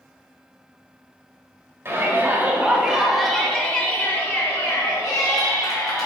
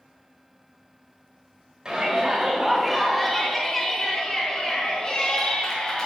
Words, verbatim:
(no speech)